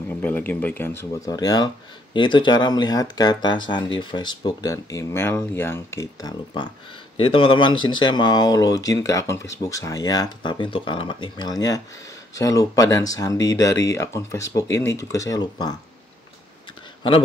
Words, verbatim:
Kembali lagi bagian sebuah tutorial, yaitu cara melihat kata sandi Facebook dan email yang kita lupa. Jadi teman-teman, di sini saya mau login ke akun Facebook saya, tetapi untuk alamat emailnya saya lupa dan sandi dari akun Facebook ini juga saya lupa.